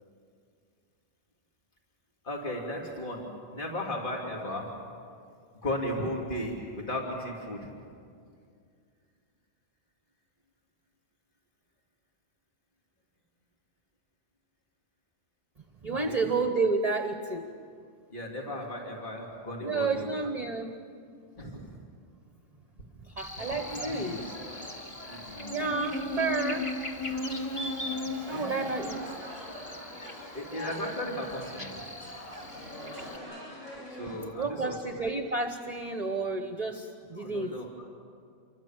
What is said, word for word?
Okay, next one. Never have I ever gone a whole day without eating food. You went a whole day without eating. Yeah, never have I ever gone a whole No, day it's not without. me. oh. I like food. Yeah, brr. How would I not eat? It, it has actually happened to me. So, and What this was, caused it? Were you fasting or you just oh didn't no, eat? no,